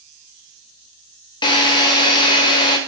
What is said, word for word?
(no speech)